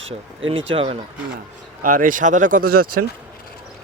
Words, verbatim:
এর নিচে হবে না? না। আর এই সাদাটা কত যাচ্ছেন?